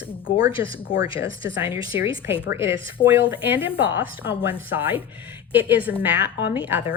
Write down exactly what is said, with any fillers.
gorgeous, gorgeous Designer Series paper. It is foiled and embossed on one side. It is matte on the other.